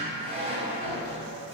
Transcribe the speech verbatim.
(no speech)